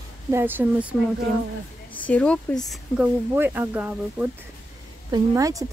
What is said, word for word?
Дальше мы смотрим. Сироп из голубой агавы. Вот, понимаете,